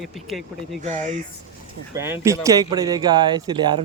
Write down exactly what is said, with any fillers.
ಪಿಕ್ ಆಗಿಬಿಟ್ಟಿದೆ ಗಾಯ್ಸ್ ಪಿಕ್ ಆಗಿಬಿಟ್ಟಿದೆ ಗಾಯ್ಸ್ ಇಲ್ಲಿ ಯಾರು